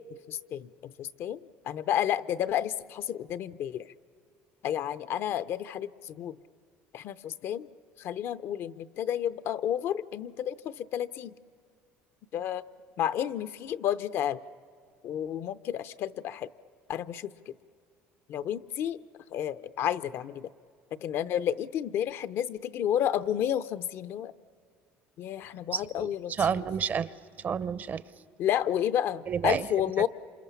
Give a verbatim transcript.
الفستان الفستان انا بقى، لا ده ده بقى لسه حاصل قدامي امبارح. يعني انا جالي حاله ذهول. احنا الفستان خلينا نقول ان ابتدى يبقى اوفر، ان ابتدى يدخل في الثلاثين ده، مع ان في بادجت اقل وممكن اشكال تبقى حلوه. انا بشوف كده لو انت عايزه تعملي ده. لكن انا لقيت امبارح الناس بتجري ورا ابو مية وخمسين، اللي هو يا احنا بعاد قوي يا ان شاء لطيف. الله مش ألف، ان شاء الله مش ألف. لا وايه بقى، يعني بقى ألف والله